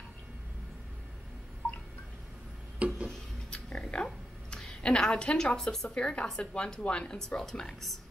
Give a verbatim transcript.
There we go. And add ten drops of sulfuric acid one to one and swirl to mix.